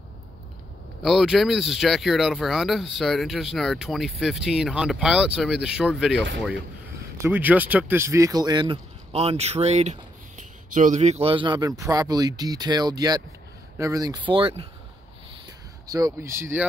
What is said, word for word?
Hello Jamie, this is Jack here at Auto Fair Honda. So I had interest in our twenty fifteen Honda Pilot, so I made this short video for you. So we just took this vehicle in on trade. So the vehicle has not been properly detailed yet and everything for it. So you see the